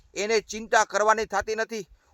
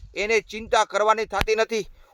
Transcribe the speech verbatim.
એને ચિંતા કરવાની થતી નથી.